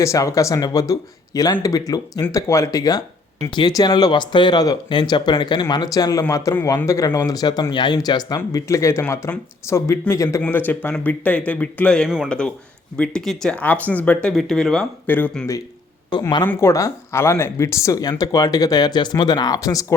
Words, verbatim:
చేసే అవకాశాన్ని ఇవ్వద్దు. ఇలాంటి బిట్లు ఇంత క్వాలిటీగా ఇంకే ఛానల్లో వస్తాయో రాదో నేను చెప్పలేను, కానీ మన ఛానల్లో మాత్రం వందకు రెండు వందల శాతం న్యాయం చేస్తాం బిట్లకైతే మాత్రం. సో బిట్ మీకు ఇంతకుముందే చెప్పాను, బిట్ అయితే బిట్లో ఏమీ ఉండదు, బిట్కి ఇచ్చే ఆప్షన్స్ బట్టే బిట్ విలువ పెరుగుతుంది. మనం కూడా అలానే బిట్స్ ఎంత క్వాలిటీగా తయారు చేస్తామో దాని ఆప్షన్స్